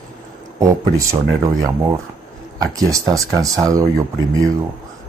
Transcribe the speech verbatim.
Oh prisionero de amor, aquí estás cansado y oprimido